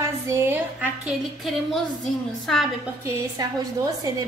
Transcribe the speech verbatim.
fazer aquele cremosinho, sabe? Porque esse arroz doce, ele é